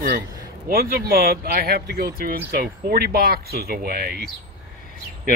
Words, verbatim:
room. Once a month, I have to go through and throw forty boxes away.